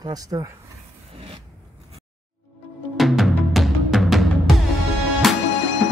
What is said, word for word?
pasta.